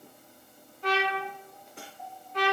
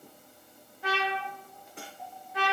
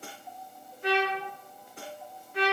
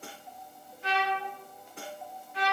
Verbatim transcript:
(no speech)